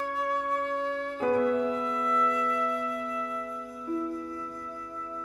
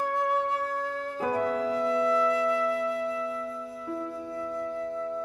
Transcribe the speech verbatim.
(no speech)